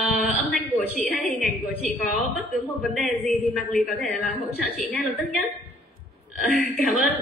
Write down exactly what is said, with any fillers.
uh, âm thanh của chị hay hình ảnh của chị có bất cứ một vấn đề gì thì Mạc Lý có thể là hỗ trợ chị ngay lập tức nhé. uh, Cảm ơn.